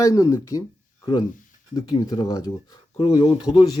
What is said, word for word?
살아있는 느낌? 그런 느낌이 들어가지고, 그리고 요건 도돌씨